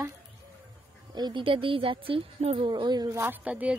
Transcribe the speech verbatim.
এই দিকটা দিয়ে যাচ্ছি ওই রাস্তা দিয়ে